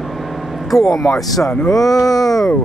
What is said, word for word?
Go on, my son. Whoa!